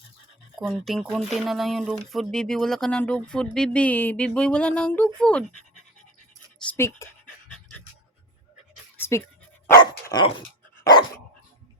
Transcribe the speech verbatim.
Konting-konti na lang yung dog food, baby. Wala ka ng dog food, baby. Biboy, wala ng dog food. Speak. Speak.